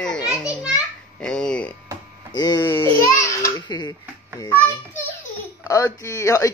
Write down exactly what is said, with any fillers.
เอ๊เอ๊เอ๊โอจี